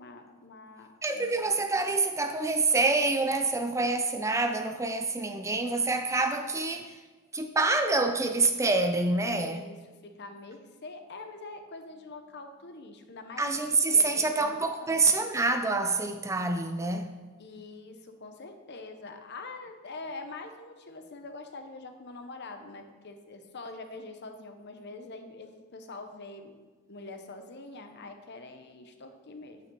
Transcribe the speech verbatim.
uma, uma... É porque você tá ali, você tá com receio, né? Você não conhece nada, não conhece ninguém, você acaba que, que paga o que eles pedem, né? Isso, fica à mercê. É, mas é coisa de local turístico, ainda mais A gente se sente até um pouco pressionado a aceitar ali, né? isso, com certeza. Ah, é, é mais um motivo assim de eu gostar de viajar com meu namorado, né? Porque se- só já viajei sozinha algumas vezes, aí ele- o pessoal vê mulher sozinha, aí querem extorquir mesmo.